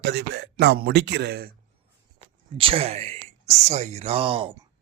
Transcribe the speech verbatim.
பதிவை நான் முடிக்கிறேன். ஜெய் சாய்ராம்.